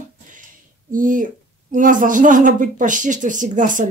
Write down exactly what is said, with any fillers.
И у нас должна она быть почти что всегда соленая.